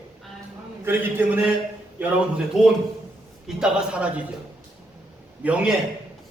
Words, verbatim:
그렇기 때문에 여러분 보세요. 돈 있다가 사라지죠. 명예